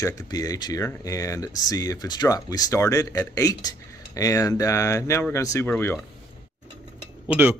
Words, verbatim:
check the pH here and see if it's dropped. We started at eight, and uh, now we're going to see where we are. We'll do a